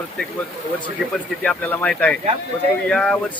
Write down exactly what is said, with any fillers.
प्रत्येक वर्षीची परिस्थिती आपल्याला माहीत आहे, परंतु या वर्षी